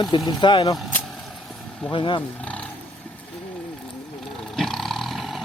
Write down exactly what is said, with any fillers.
เป็นดินทรายเนาะบ่ค่อยงาม